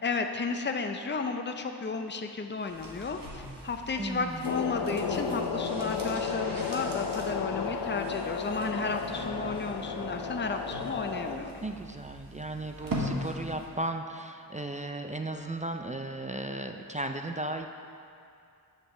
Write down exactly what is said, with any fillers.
Evet, tenise benziyor ama burada çok yoğun bir şekilde oynanıyor. Hafta içi vaktim Hımm. olmadığı için hafta sonu arkadaşlarımızla, eee, padel oynamayı tercih ediyoruz ama, hani, her hafta sonu oynuyor musun dersen her hafta sonu oynayamıyorum. Ne güzel. Yani, bu sporu yapman, eee, en azından, eee, kendini daha